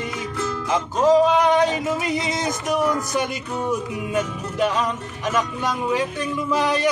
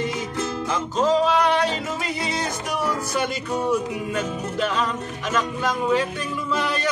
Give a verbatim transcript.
Ako ay lumihis doon sa likod, nagdaan, anak ng weteng lumaya.